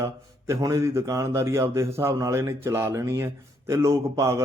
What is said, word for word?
ਤੇ ਹੁਣ ਇਹਦੀ ਦੁਕਾਨਦਾਰੀ ਆਪਦੇ ਹਿਸਾਬ ਨਾਲ ਇਹਨੇ ਚਲਾ ਲੈਣੀ ਹੈ ਤੇ ਲੋਕ ਪਾਗਲ